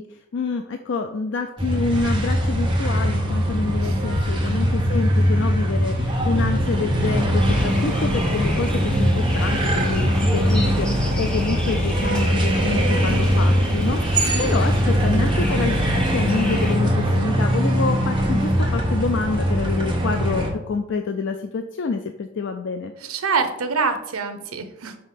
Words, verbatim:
Mhmm, ecco, darti un abbraccio virtuale francamente non deve essere assolutamente semplice, no, vivere un'ansia del genere, soprattutto per delle cose così importanti come le residenze o comunque gli esami di medicina che vanno fatti, no, però ascolta, neanche paralizzarti al limite delle possibilità. Volevo farti giusto qualche domanda per avere il quadro più completo della situazione, se per te va bene. Certo, grazie, anzi.